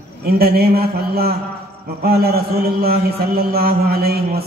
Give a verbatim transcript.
in the name of Allah. وقال رسول الله صلى الله عليه وسلم